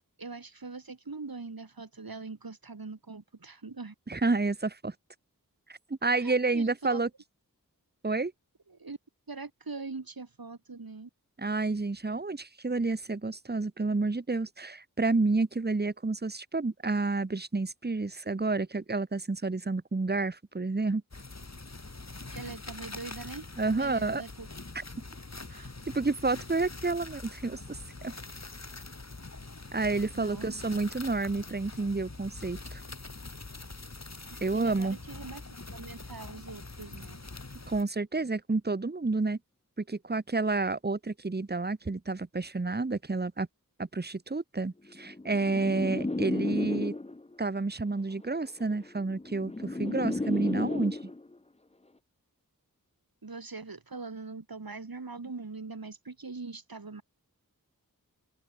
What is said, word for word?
Eu acho que foi você que mandou ainda a foto dela encostada no computador. Ai, essa foto. Aí ele Ele ainda falou falou que oi? que era cante a foto, né. Ai, gente, aonde que aquilo ali ia ser gostoso, pelo amor de Deus. Pra mim aquilo ali é como se fosse tipo a a Britney Spears agora, que ela tá sensualizando com um garfo, por exemplo. Que ela tá meio doida, né. Aham. Tipo, que foto foi aquela, meu Deus do céu. Aí ele falou que eu sou muito normie pra entender o conceito. Eu Ele amo. adora te comentar os outros, né. Com certeza, é com todo mundo, né. Porque com aquela outra querida lá que ele estava apaixonado, aquela a a prostituta, eh, ele estava me chamando de grossa, né, falando que eu que eu fui grossa com a menina, aonde? Você falando num tom mais normal do mundo, ainda mais porque a gente estava